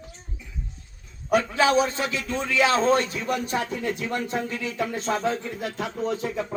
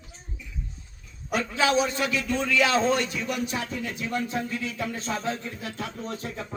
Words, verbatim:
આટલા વર્ષોથી દૂર રહ્યા હોય જીવન સાથી ને જીવન સંગીની તમને સ્વાભાવિક રીતે થતું હશે કે